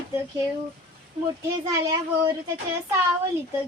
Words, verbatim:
केळू मोठे झाल्यावर त्याच्या सावलीत